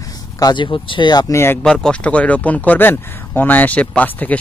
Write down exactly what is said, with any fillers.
কাজে হচ্ছে আপনি একবার কষ্ট করে রোপণ করবেন, অনায়াসে পাঁচ থেকে